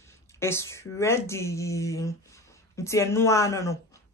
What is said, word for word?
is ready. It's a no no no.